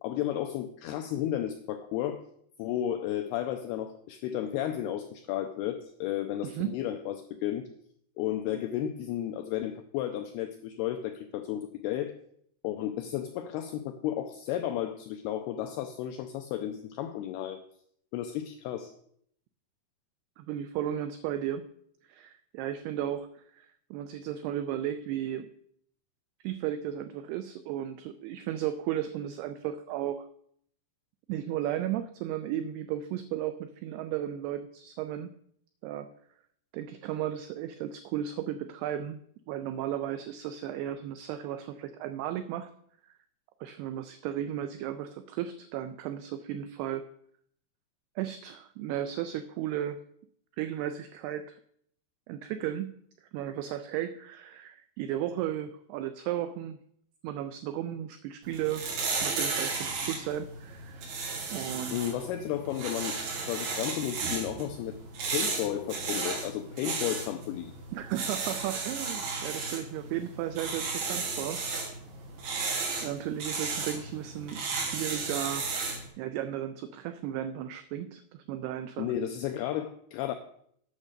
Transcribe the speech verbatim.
Aber die haben halt auch so einen krassen Hindernisparcours, wo äh, teilweise dann auch später im Fernsehen ausgestrahlt wird, äh, wenn das mhm. Turnier dann quasi beginnt. Und wer gewinnt diesen, also wer den Parcours halt am schnellsten durchläuft, der kriegt halt so und so viel Geld. Und es ist halt super krass, so einen Parcours auch selber mal zu durchlaufen. Und das hast, so eine Chance hast du halt in diesem Trampolinhallen. Ich finde das richtig krass. Da bin ich voll und ganz bei dir. Ja, ich finde auch, wenn man sich das mal überlegt, wie vielfältig das einfach ist. Und ich finde es auch cool, dass man das einfach auch nicht nur alleine macht, sondern eben wie beim Fußball auch mit vielen anderen Leuten zusammen. Da denke ich, kann man das echt als cooles Hobby betreiben, weil normalerweise ist das ja eher so eine Sache, was man vielleicht einmalig macht. Aber ich finde, wenn man sich da regelmäßig einfach da trifft, dann kann das auf jeden Fall echt eine sehr, sehr coole Regelmäßigkeit entwickeln. Dass man einfach sagt, hey, jede Woche, alle zwei Wochen, man da ein bisschen rum, spielt Spiele, das wird echt cool sein. Und was hältst du davon, wenn man quasi Trampolin auch noch so mit Paintball verbindet, also Paintball-Trampolin? Ja, das stelle ich mir auf jeden Fall sehr, sehr interessant vor. Ja, natürlich ist es, denke ich, ein bisschen schwieriger, ja, die anderen zu treffen, während man springt, dass man da einfach... Nee, das ist ja gerade gerade